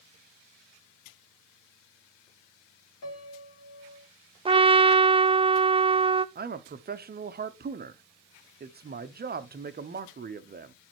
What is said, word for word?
I'm a professional harpooner. It's my job to make a mockery of them.